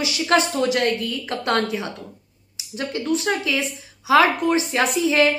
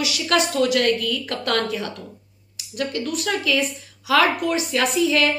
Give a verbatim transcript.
शिकस्त हो जाएगी कप्तान के हाथों। जबकि दूसरा केस हार्डकोर सियासी है,